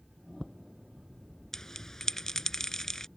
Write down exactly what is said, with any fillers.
(no speech)